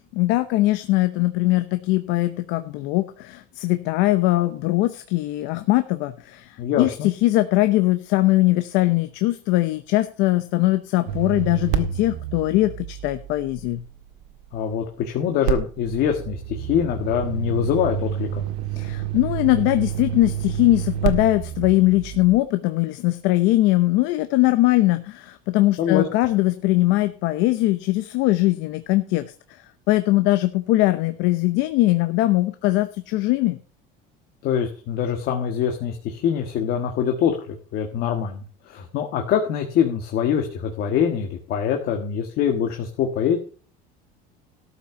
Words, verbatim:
Да, конечно, это, например, такие поэты, как Блок, Цветаева, Бродский, Ахматова. Их Ясно. стихи затрагивают самые универсальные чувства и часто становятся опорой даже для тех, кто редко читает поэзию. А вот почему даже известные стихи иногда не вызывают отклика? Ну, иногда действительно стихи не совпадают с твоим личным опытом или с настроением, ну и это нормально, потому что Согласен. каждый воспринимает поэзию через свой жизненный контекст, поэтому даже популярные произведения иногда могут казаться чужими. То есть даже самые известные стихи не всегда находят отклик, и это нормально. Ну а как найти свое стихотворение или поэта, если большинство поэт